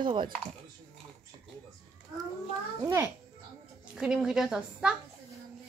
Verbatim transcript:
그래가지고. 엄마. 네. 그림 그려졌어?